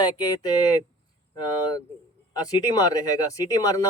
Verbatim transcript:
ਲੈ ਕੇ ਤੇ ਸੀਟੀ ਮਾਰ ਰਿਹਾ ਹੈਗਾ। ਸੀਟੀ ਮਾਰਨ